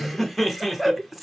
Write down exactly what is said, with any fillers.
(no speech)